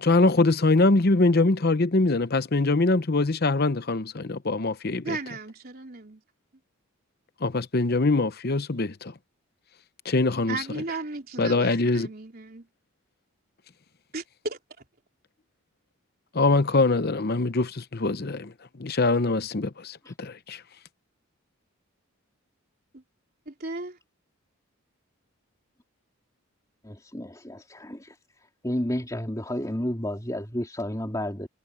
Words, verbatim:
چون الان خود ساینا هم دیگه به بنجامین تارگت نمیزنه، پس بنجامین هم تو بازی شهروند خانم ساینا با مافیای بهتاب. نه نه چرا نمیزنه؟ آه پس بنجامین مافیاست و بهتاب چین خانم ساینا بعد آقای علیرضا. آقا من کار ندارم، من به جفتتون تو بازی رای میدم. این شهروندم هستیم ببازیم به درک. بده مرسی مرسی از چلنجت. این بنجامین بخوای امروز بازی از روی ساینا برداری